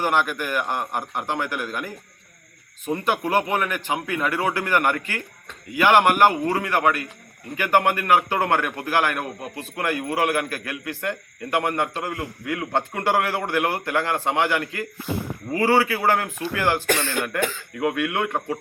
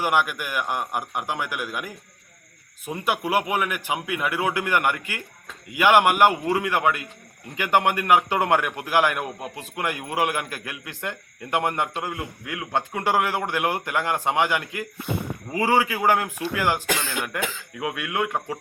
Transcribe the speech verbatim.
నాకైతే అర్థమైతలేదు కానీ సొంత కులపోలనే చంపి నడి రోడ్డు మీద నరికి ఇయ్యాల మళ్ళా ఊరు మీద పడి ఇంకెంతమందిని నరుకుతాడో మరి రేపు పొద్దుగాల ఆయన పుసుకున్న ఈ ఊరోళ్ళు కనుక గెలిపిస్తే ఎంతమంది నరుకుతారో వీళ్ళు వీళ్ళు బతుకుంటారో లేదో కూడా తెలియదు. తెలంగాణ సమాజానికి ఊరూరికి కూడా మేము చూపించదలుచుకున్నాం ఏంటంటే ఇగో వీళ్ళు ఇట్లా